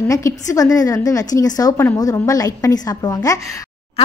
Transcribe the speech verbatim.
கிட்ஸுக்கு வந்து இதை வந்து வச்சு நீங்கள் சர்வ் பண்ணும்போது ரொம்ப லைக் பண்ணி சாப்பிடுவாங்க.